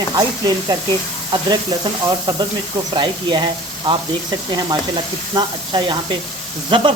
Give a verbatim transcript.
High flame करके अदरक, लहसुन और सब्ज़ मिर्च को फ्राई किया है। आप देख सकते हैं माशाल्लाह कितना अच्छा यहाँ पे ज़बरदस्त